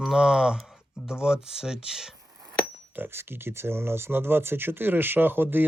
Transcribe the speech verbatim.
на двадцять, так, скільки це у нас? На двадцять чотири шах один.